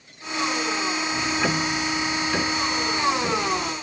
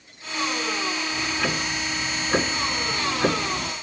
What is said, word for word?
(no speech)